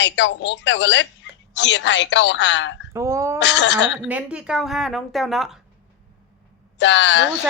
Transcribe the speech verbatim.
ให้เก้าหกแต่ก็เลยเขียนให้เก้าห้าโอ้เอาเน้นที่เก้าห้าน้องแต้วเนาะจ้า